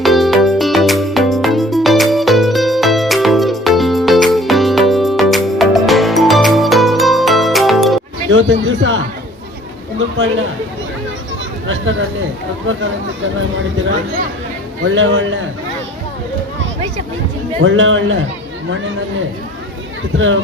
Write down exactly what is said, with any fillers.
ಇವತ್ತಿನ ದಿವಸ ಕುಂದನಪಾಳ್ಯ ರಸ್ತೆಯಲ್ಲಿ ಪ್ರತಿಭಟನೆ ಚೆನ್ನಾಗಿ ಮಾಡಿದ್ದೀರಾ. ಒಳ್ಳೆ ಒಳ್ಳೆ ಒಳ್ಳೆ ಒಳ್ಳೆ ಮಣ್ಣಿನಲ್ಲಿ ಚಿತ್ರ